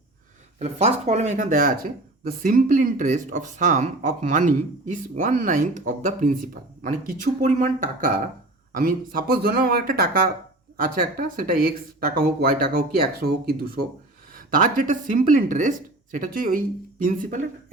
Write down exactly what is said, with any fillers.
তাহলে first problem এখানে দেওয়া আছে the simple interest of some of money is one ninth of the principal. মানে কিছু পরিমাণ টাকা, আমি সাপোজ ধরলাম আমার একটা টাকা আছে একটা, সেটা এক্স টাকা হোক, ওয়াই টাকা হোক, কি একশো হোক কি দুশো, তার যেটা সিম্পল ইন্টারেস্ট সেটা হচ্ছে ওই প্রিন্সিপালের